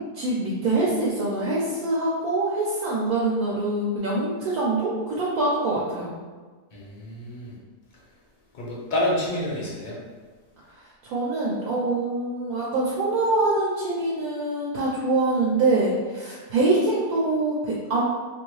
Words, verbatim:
집 밑에 헬스 있어도 헬스하고 헬스 안 가는 날은 그냥 히트 정도? 그 정도 하는 것 같아요. 그럼 뭐 다른 취미는 있으세요? 저는 어 약간 손으로 하는 취미는 다 좋아하는데 베이킹도 베 아